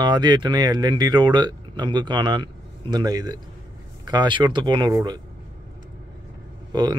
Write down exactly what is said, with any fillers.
ആദ്യമായിട്ടാണ് L N D road നമുക്ക് കാണാൻ ഇതുണ്ടായത്, കാശ് കൊടുത്ത് പോകുന്ന റോഡ്. അപ്പോൾ